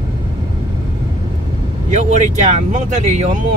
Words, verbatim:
有我的家，蒙特利有木。